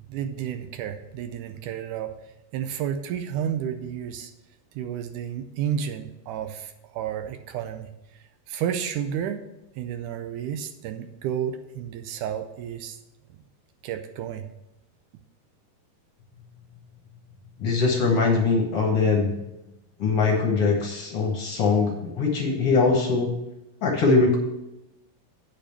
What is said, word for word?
They didn't care. They didn't care at all. And for three hundred years, it was the engine of our economy. First sugar in the northeast, then gold in the southeast, kept going. This just reminds me of the Michael Jackson song, which he also actually rec-